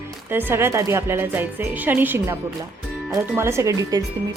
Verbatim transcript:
तर सगळ्यात आधी आपल्याला जायचं आहे शनी शिंगणापूरला. आता तुम्हाला सगळे डिटेल्स मी